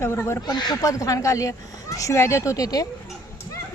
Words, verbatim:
बरोबर पण खूपच घाण गाली शिव्या देत होते ते.